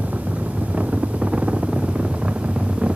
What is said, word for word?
(no speech)